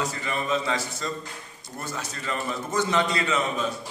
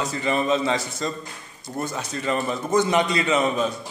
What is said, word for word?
Asli drama baz, Naishir sab. Bu goes asli drama baz. Bu goes nakli drama baz.